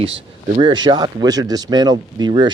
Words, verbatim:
The rear shock, Wizard dismantled the rear